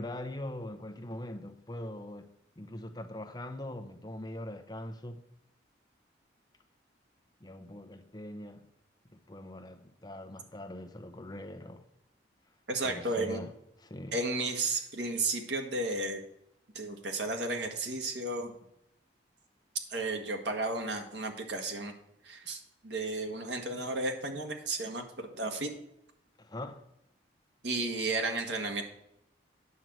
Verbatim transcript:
horario o en cualquier momento. Puedo incluso estar trabajando, me tomo media hora de descanso y hago un poco de calistenia. Después me voy a levantar más tarde, solo a correr o, o no Exacto, sé. en, Sí. en mis principios de, de empezar a hacer ejercicio, eh, yo pagaba una, una aplicación de unos entrenadores españoles que se llama Fortafit Ajá. y eran entrenamientos